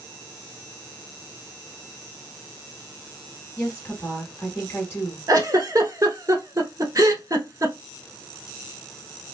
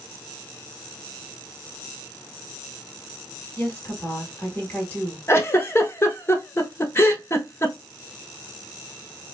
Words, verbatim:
Yes, Papa, I think I do.